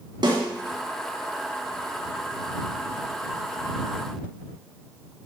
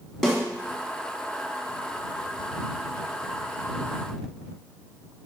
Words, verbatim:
(no speech)